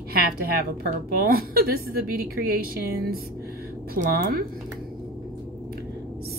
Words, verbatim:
have to have a purple. This is the Beauty Creations Plum.